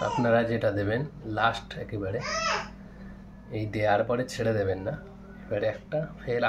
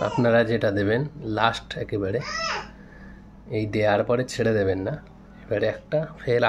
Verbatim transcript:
আপনারা যেটা দেবেন লাস্ট একেবারে এই দেওয়ার পরে ছেড়ে দেবেন না, এবারে একটা ফেল